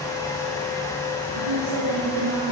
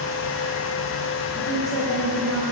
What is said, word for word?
Bisa jadi memang